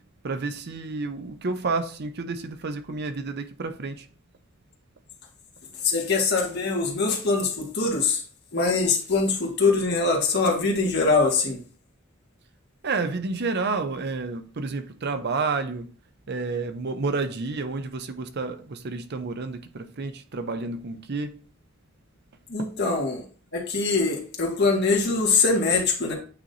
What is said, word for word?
Pra ver se o que eu faço, assim, o que eu decido fazer com a minha vida daqui pra frente. Você quer saber os meus planos futuros? Mas planos futuros em relação à vida em geral, assim? É, a vida em geral, é, por exemplo, trabalho, é, mo- moradia, onde você gostar, gostaria de estar morando daqui pra frente, trabalhando com o quê? Então, é que eu planejo ser médico, né?